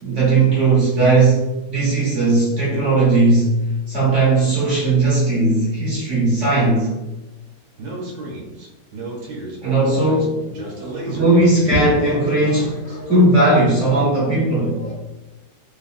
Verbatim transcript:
That includes dies- diseases, technologies, sometimes social justice, history, science, and also movies can encourage good values among the people.